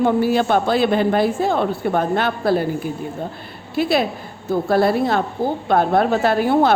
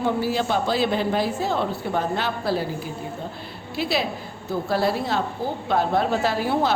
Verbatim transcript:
Mummy या पापा या बहन भाई से, और उसके बाद में आप कलरिंग कीजिएगा। ठीक है, तो कलरिंग आपको बार बार बता रही हूँ।